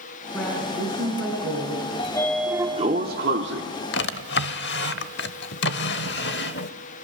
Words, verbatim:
Doors closing.